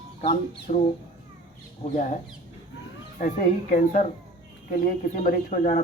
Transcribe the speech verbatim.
काम शुरू हो गया है। ऐसे ही कैंसर के लिए किसी मरीज को जाना